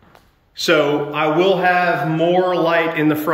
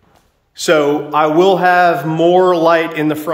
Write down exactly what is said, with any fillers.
So I will have more light in the front.